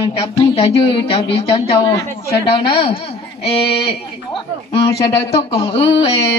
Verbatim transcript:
cặp thanh ta dư cho bị chân châu sợ đời nữa sợ đời tốt cùng ư